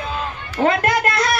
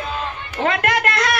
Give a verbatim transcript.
Wadada